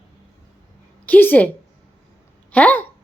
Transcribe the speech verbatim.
কিসে হ্যাঁ